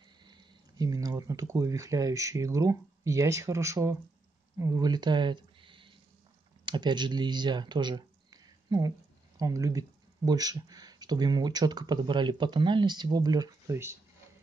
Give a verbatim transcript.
именно вот на такую вихляющую игру. Ясь хорошо вылетает. Опять же для изя тоже. Ну, он любит больше, чтобы ему четко подобрали по тональности воблер. То есть